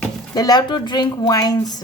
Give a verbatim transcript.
They love to drink wines.